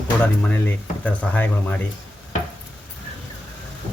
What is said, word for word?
ಕೂಡ ನಿಮ್ಮ ಮನೆಯಲ್ಲಿ ಈ ಥರ ಸಹಾಯಗಳು ಮಾಡಿ.